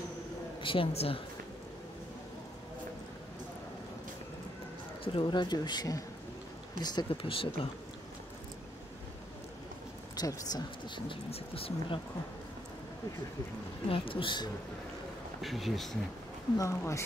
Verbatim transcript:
księdza, który urodził się dwudziestego pierwszego czerwca w tysiąc dziewięćset ósmym roku. Ratusz. trzydziesty. No właśnie.